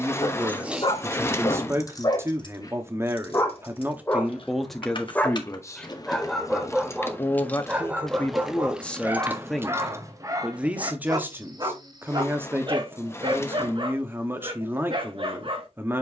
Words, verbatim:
that words which had been spoken to him of Mary had not been altogether fruitless, or that he could be brought so to think; but these suggestions, coming as they did from those who knew how much he liked the woman, amounted